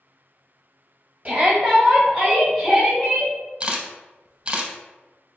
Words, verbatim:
ten dollars? Are you kidding me?